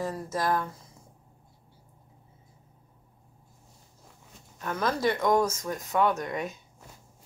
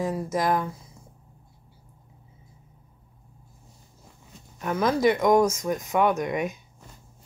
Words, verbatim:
And uh, I'm under oath with Father, right?